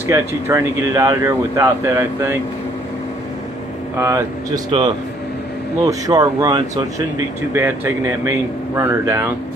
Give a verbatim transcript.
Sketchy trying to get it out of there without that, I think. Uh, just a little short run, so it shouldn't be too bad taking that main runner down.